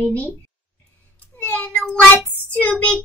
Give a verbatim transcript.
Then what's to be